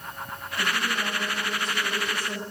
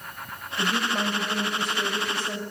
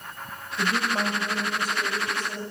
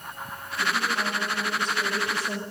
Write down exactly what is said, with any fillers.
Could you find